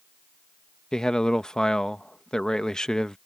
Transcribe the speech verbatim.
She had a little file that Rightly should have